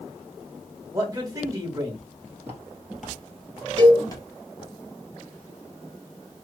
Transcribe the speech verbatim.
What good thing do you bring?